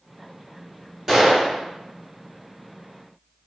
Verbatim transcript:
(no speech)